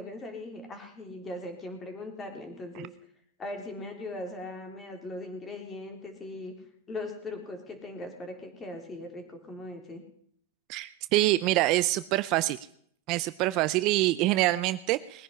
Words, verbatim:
pensar y dije, ay, ya sé a quién preguntarle, entonces a ver si me ayudas a, me das los ingredientes y los trucos que tengas para que quede así de rico como ese. Sí, mira, es súper fácil. Es súper fácil y generalmente